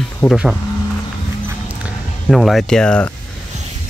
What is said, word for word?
hú đó sao nông lại thì